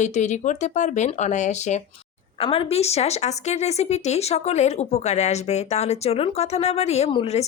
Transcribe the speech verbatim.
তৈরি করতে পারবেন অনায়াসে। আমার বিশ্বাস আজকের রেসিপিটি সকলের উপকারে আসবে। তাহলে চলুন কথা না বাড়িয়ে মূল রেসিপি